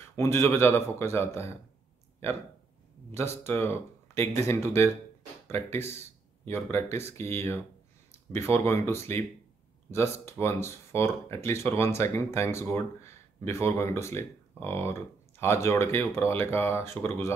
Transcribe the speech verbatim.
उन चीज़ों पे ज़्यादा फोकस आता है। यार just take this into their practice, your practice, कि before going to sleep just once, for at least for one second thanks God before going to sleep, और हाथ जोड़ के ऊपर वाले का शुक्रगुजार